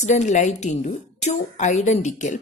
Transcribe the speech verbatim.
incident light into two identical